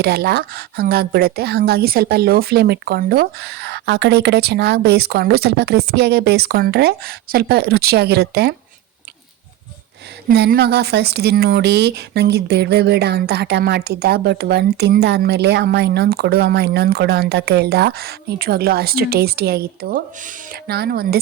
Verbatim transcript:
ಇರಲ್ಲ, ಹಂಗಾಗ್ಬಿಡುತ್ತೆ. ಹಾಗಾಗಿ ಸ್ವಲ್ಪ ಲೋ ಫ್ಲೇಮ್ ಇಟ್ಕೊಂಡು ಆ ಕಡೆ ಈ ಕಡೆ ಚೆನ್ನಾಗಿ ಬೇಯಿಸ್ಕೊಂಡು ಸ್ವಲ್ಪ ಕ್ರಿಸ್ಪಿಯಾಗೆ ಬೇಯಿಸ್ಕೊಂಡ್ರೆ ಸ್ವಲ್ಪ ರುಚಿಯಾಗಿರುತ್ತೆ. ನನ್ನ ಮಗ ಫಸ್ಟ್ ಇದನ್ನು ನೋಡಿ ನಂಗೆ ಇದು ಬೇಡವೇ ಬೇಡ ಅಂತ ಹಠ ಮಾಡ್ತಿದ್ದ. ಬಟ್ ಒಂದು ತಿಂದಾದ್ಮೇಲೆ ಅಮ್ಮ ಇನ್ನೊಂದು ಕೊಡು ಅಮ್ಮ ಇನ್ನೊಂದು ಕೊಡು ಅಂತ ಕೇಳ್ದ. ನಿಜವಾಗ್ಲೂ ಅಷ್ಟು ಟೇಸ್ಟಿಯಾಗಿತ್ತು. ನಾನು ಒಂದೇ